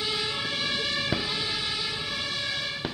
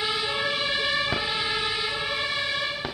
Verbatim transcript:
(no speech)